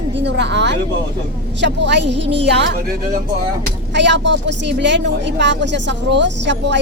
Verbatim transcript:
Dinuraan. Siya po ay hiniya. Kaya po posible nung ipako siya sa krus, siya po ay